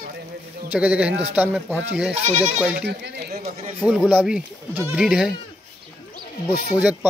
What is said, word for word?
जगह जगह हिंदुस्तान में पहुंची है। सोजत क्वालिटी फुल गुलाबी जो ब्रीड है वो सोजत